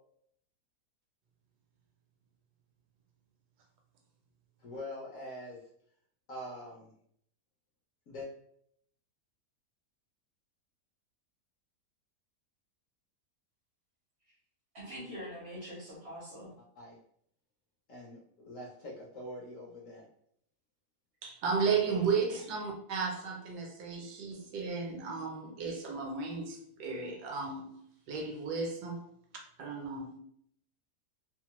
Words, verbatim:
well as um, that I think you're in a matrix, Apostle. And let's take authority over that. Um, Lady Wisdom has something to say. She said um, it's a marine spirit. Um, Lady Wisdom, I don't know.